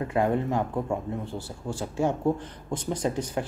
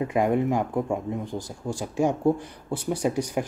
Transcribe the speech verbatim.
travel में आपको problem हो सक हो सकती है, आपको उसमें सेटिस्फेक्शन